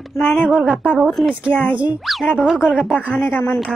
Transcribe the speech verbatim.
मैंने गोलगप्पा बहुत मिस किया है जी, मेरा बहुत गोलगप्पा खाने का मन था।